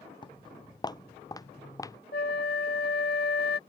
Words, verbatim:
(no speech)